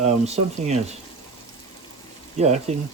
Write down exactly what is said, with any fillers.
Um, something else. Yeah, I think